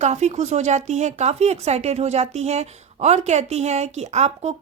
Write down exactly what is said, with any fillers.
काफ़ी खुश हो जाती है, काफ़ी एक्साइटेड हो जाती है और कहती है कि आपको